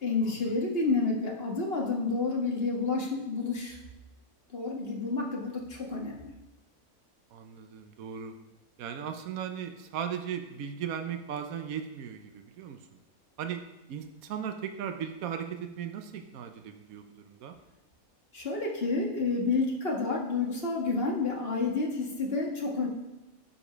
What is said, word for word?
endişeleri dinlemek ve adım adım doğru bilgiye bulaş, buluş, doğru bilgi bulmak da burada çok önemli. Anladım, doğru. Yani aslında hani sadece bilgi vermek bazen yetmiyor gibi, biliyor musun? Hani insanlar tekrar birlikte hareket etmeye nasıl ikna edilebiliyor bu durumda? Şöyle ki, e, bilgi kadar duygusal güven ve aidiyet hissi de çok önemli.